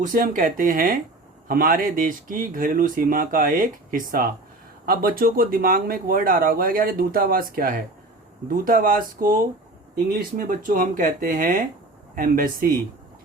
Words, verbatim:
उसे हम कहते हैं हमारे देश की घरेलू सीमा का एक हिस्सा। अब बच्चों को दिमाग में एक वर्ड आ रहा होगा कि यार दूतावास क्या है। दूतावास को इंग्लिश में बच्चों हम कहते हैं एम्बेसी।